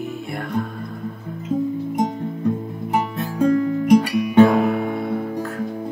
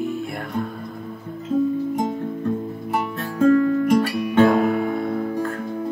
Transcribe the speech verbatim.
(no speech)